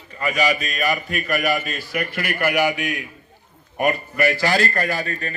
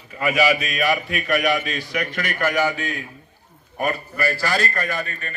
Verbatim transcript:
आजादी, आर्थिक आजादी, शैक्षणिक आजादी और वैचारिक आजादी देने